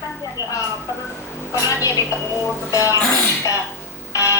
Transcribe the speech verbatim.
uh, pernah dia ketemu sudah uh,